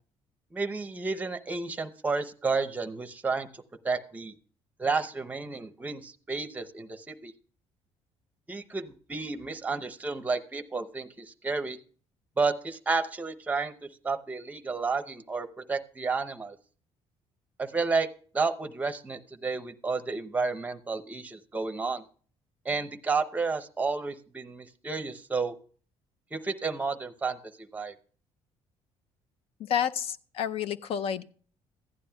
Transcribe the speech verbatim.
Maybe you need an ancient forest guardian who's trying to protect the last remaining green spaces in the city. He could be misunderstood like people think he's scary, but he's actually trying to stop the illegal logging or protect the animals. I feel like that would resonate today with all the environmental issues going on. And DiCaprio has always been mysterious, so he fits a modern fantasy vibe. That's a really cool idea.